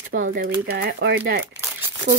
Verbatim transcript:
Well, there we go. Or that full